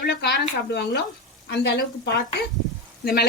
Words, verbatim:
எவ்வளோ காரம் சாப்பிடுவாங்களோ அந்த அளவுக்கு பார்த்து இந்த மிளகு